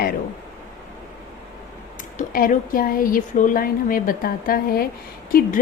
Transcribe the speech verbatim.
Arrow. तो arrow क्या है? ये फ्लो लाइन हमें बताता है कि